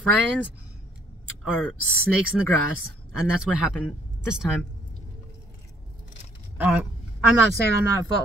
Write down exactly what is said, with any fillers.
friends are snakes in the grass, and that's what happened this time. Uh, I'm not saying I'm not at fault.